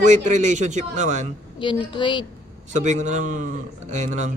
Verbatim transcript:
weight relationship naman. Unit weight. Sabihin ko na lang, ayun na lang.